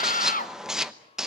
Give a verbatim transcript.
(no speech)